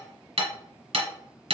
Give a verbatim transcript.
(no speech)